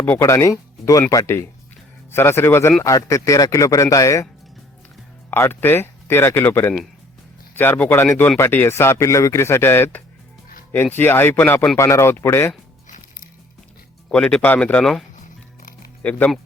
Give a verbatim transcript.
बोकड आणि दोन पाटी. सरासरी वजन आठ ते तेरा किलो पर्यंत आहे. आठ ते तेरा किलो पर्यंत. चार बोकड आणि दोन पाटी आहे. सहा पिल्ल विक्रीसाठी आहेत. यांची आई पण आपण पाहणार आहोत पुढे. क्वालिटी पहा मित्रांनो, एकदम